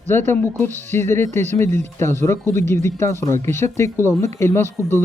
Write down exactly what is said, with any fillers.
Zaten bu kod sizlere teslim edildikten sonra, kodu girdikten sonra arkadaşlar tek kullanımlık elmas kodları